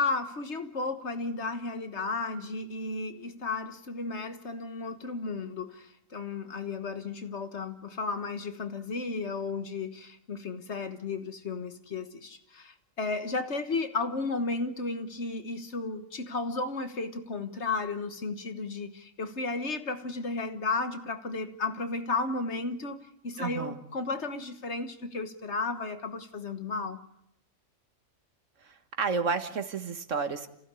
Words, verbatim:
fugir um pouco ali da realidade e estar submersa num outro mundo. Então, ali agora a gente volta a falar mais de fantasia ou de, enfim, séries, livros, filmes que assiste. É, já teve algum momento em que isso te causou um efeito contrário, no sentido de eu fui ali para fugir da realidade, para poder aproveitar o momento e saiu uhum. completamente diferente do que eu esperava e acabou te fazendo mal? Ah, eu acho que essas histórias